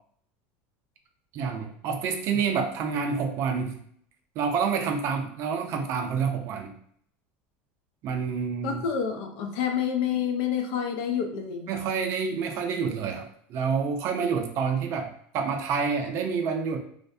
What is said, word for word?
อย่างออฟฟิศที่นี่แบบทำงานหกวันเราก็ต้องไปทำตามเราก็ต้องทำตามเขาเลยหกวันมันก็คืออ๋อแทบไม่ไม่ไม่ได้ค่อยได้หยุดเลยไม่ค่อยได้ไม่ค่อยได้หยุดเลยครับแล้วค่อยมาหยุดตอนที่แบบกลับมาไทยได้มีวันหยุด